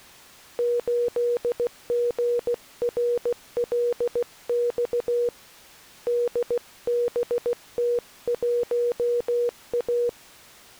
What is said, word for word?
(no speech)